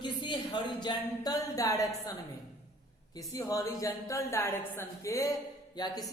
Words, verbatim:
किसी horizontal direction में, किसी हॉरिजॉन्टल डायरेक्शन के या किसी